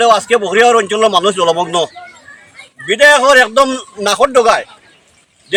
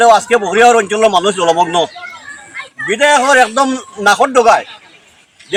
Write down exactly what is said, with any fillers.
আজকে বহরিয়ার অঞ্চলের মানুষ জলমগ্ন বিধায়কের একদম নাকর ডগায়